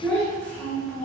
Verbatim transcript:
Three.